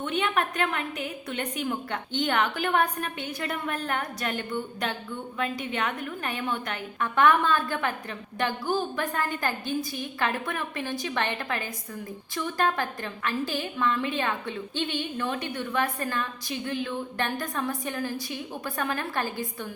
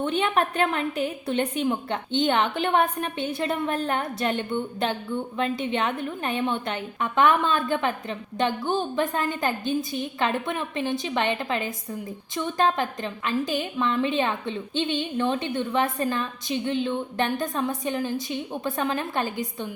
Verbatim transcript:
సూర్యాపత్రం అంటే తులసి మొక్క. ఈ ఆకుల వాసన పీల్చడం వల్ల జలుబు, దగ్గు వంటి వ్యాధులు నయమవుతాయి. అపామార్గ పత్రం దగ్గు ఉబ్బసాన్ని తగ్గించి కడుపు నొప్పి నుంచి బయటపడేస్తుంది. చూతాపత్రం అంటే మామిడి ఆకులు. ఇవి నోటి దుర్వాసన, చిగుళ్ళు, దంత సమస్యల నుంచి ఉపశమనం కలిగిస్తుంది.